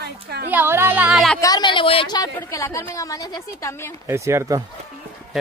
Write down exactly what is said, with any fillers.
Y ahora a la, a la Carmen le voy a echar porque la Carmen amanece así también. Es cierto.